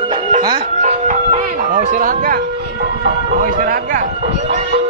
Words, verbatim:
Hah? Mau istirahat gak? Mau istirahat gak?